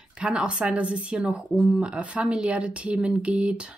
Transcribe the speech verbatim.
Kann auch sein, dass es hier noch um familiäre Themen geht,